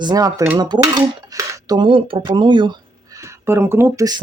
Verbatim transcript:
зняти напругу, тому пропоную перемкнутися